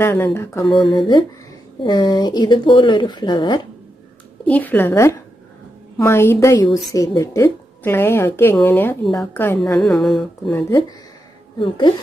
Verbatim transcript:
ആണ് ഉണ്ടാക്കാൻ പോകുന്നത്. ഇതുപോലൊരു ഫ്ലവർ, ഈ ഫ്ലവർ മൈദ യൂസ് ചെയ്തിട്ട് ക്ലേ ആക്കി എങ്ങനെയാണ് ഉണ്ടാക്കുക എന്നാണ് നമ്മൾ നോക്കുന്നത്. നമുക്ക്